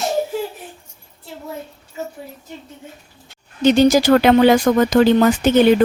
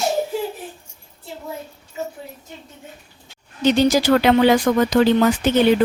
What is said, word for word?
दीदींच्या छोट्या मुलासोबत थोडी मस्ती केली.